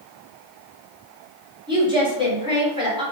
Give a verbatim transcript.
You've just been praying for the